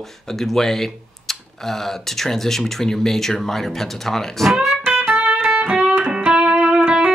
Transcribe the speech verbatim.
a good way uh, to transition between your major and minor pentatonics.